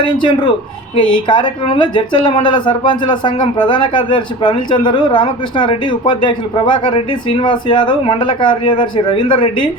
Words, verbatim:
నిర్వహించారు. ఈ కార్యక్రమంలో జడ్చర్ల మండల సర్పంచుల సంఘం ప్రధాన కార్యదర్శి ప్రనిల్ చందరు, రామకృష్ణారెడ్డి, ఉపాధ్యక్షులు ప్రభాకర్ రెడ్డి, శ్రీనివాస్ యాదవ్, మండల కార్యదర్శి రవీందర్ రెడ్డి,